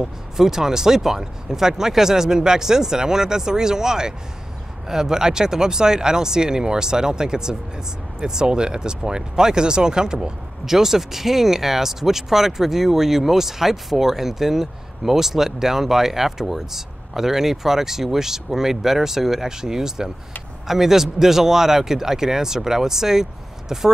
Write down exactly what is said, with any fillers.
futon to sleep on. In fact, my cousin has been back since then. I wonder if that's the reason why. Uh, but I checked the website, I don't see it anymore, so I don't think it's a, it's, it's sold at this point. Probably because it's so uncomfortable. Joseph King asks, which product review were you most hyped for and then most let down by afterwards? Are there any products you wish were made better so you would actually use them? I mean, there's there's a lot I could I could answer, but I would say the first